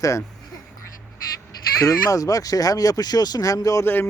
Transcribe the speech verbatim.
Sen. Kırılmaz bak şey, hem yapışıyorsun hem de orada emniyet